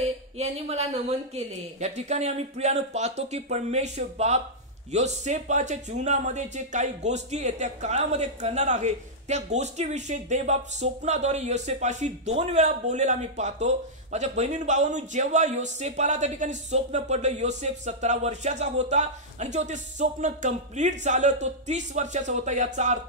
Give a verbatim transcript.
यांनी मला नमन केले. या ठिकाणी आम्ही प्रियानं पाहतो की परमेश्वर बाप योसेफाच्या जीवनामध्ये जे काही गोष्टी येत्या काळामध्ये करणार आहे त्या गोष्टीविषयी देवबाप स्वप्नाद्वारे योसेफाशी दोन वेळा बोललेला आम्ही पाहतो. माझ्या बहिणीन भावांनो, जेव्हा योसेफाला त्या ठिकाणी स्वप्न पडलं, योसेफ सतरा वर्षाचा होता आणि जेव्हा ते स्वप्न कंप्लीट झालं तो तीस वर्षाचा होता. याचा अर्थ